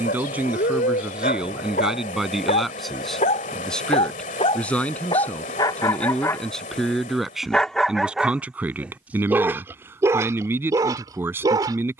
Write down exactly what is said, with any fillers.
indulging the fervours of zeal and guided by the elapses of the spirit, resigned himself to an inward and superior direction, and was consecrated in a manner by an immediate intercourse and communication